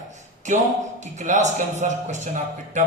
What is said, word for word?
क्यों कि क्लास के अनुसार क्वेश्चन आपके टफ